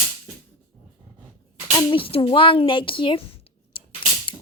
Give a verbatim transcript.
I'm Mister Wong neck here.